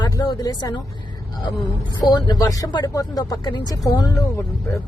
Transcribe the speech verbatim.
కార్లో వదిలేశాను. ఫోన్ వర్షం పడిపోతుందో పక్క నుంచి ఫోన్లు